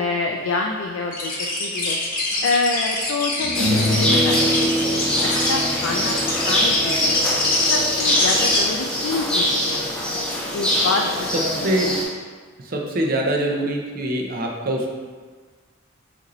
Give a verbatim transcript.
ज्ञान भी है और दिलचस्पी भी है। अ, तो अच्छा खाना खाने में सबसे ज़्यादा ज़रूरी तीन चीज़ उस बात सबसे सबसे ज़्यादा ज़रूरी कि आपका उस